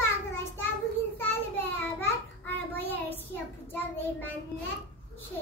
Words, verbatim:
Arkadaşlar bugün sizlerle beraber araba yarışı yapacağız. Eymen'le şey